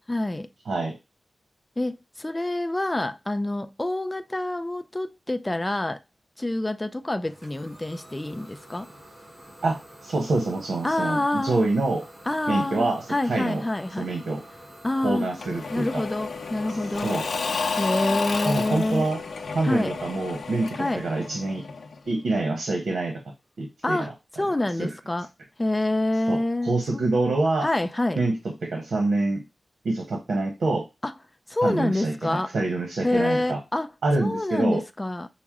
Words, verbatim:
はい。はい。え、それは、あの、大型を取ってたら、中型とかは別に運転していいんですか？あ、そうそうです。もちろん、その上位あのあ、免許は、ああ、そう、はいはいタイのはいはい。そういう免許を包ああ、含するってないうか、るほど、なるほど。もへう、多分本当え、は関連はい、とかもう免許取ってかはい。らいちねん以内はしちゃいけないとかっていう規定があ、あったりそうなんですするんですか。ね。へそう、え、高速道路ははいはい。免許取ってからさんねん以上経ってないとあ、そうなんでハンドルしちゃいけない、二すか。人乗りしちゃいへけないとえ、かあ、あるんですそうなんですけど、か。